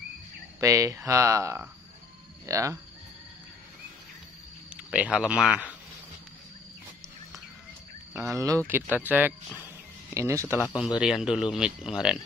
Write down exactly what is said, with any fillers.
pH ya, pH lemah. Lalu kita cek ini setelah pemberian dolomit kemarin.